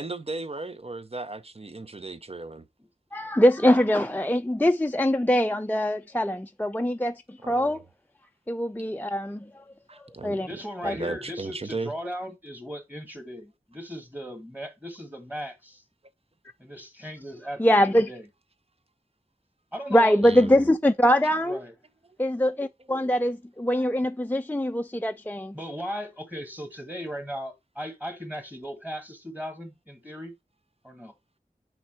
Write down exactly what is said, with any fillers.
End of day, right? Or is that actually intraday trailing? This intraday, uh, this is end of day on the challenge, but when he gets to pro, it will be um. Trailing. This one right here, this is the drawdown is what intraday. This is the this is the max, and this changes at yeah, the but day. I don't know right, but the distance to drawdown right. is the is one that is when you're in a position you will see that change. But why? Okay, so today right now I I can actually go past this two thousand in theory, or no?